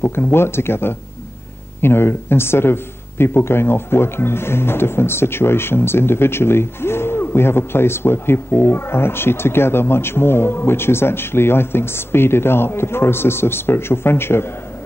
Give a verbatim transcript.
people can work together, you know, instead of people going off working in different situations individually. We have a place where people are actually together much more, which is actually, I think, speeded up the process of spiritual friendship.